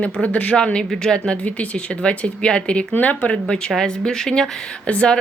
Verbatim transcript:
Про державний бюджет на дві тисячі двадцять п'ятий рік не передбачає збільшення зараз.